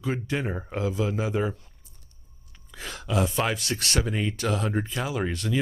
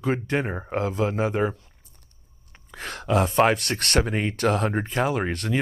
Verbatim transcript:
good dinner of another uh, five, six, seven, eight uh, hundred calories. And you